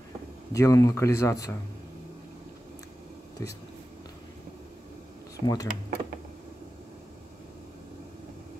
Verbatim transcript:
Делаем локализацию. То есть смотрим.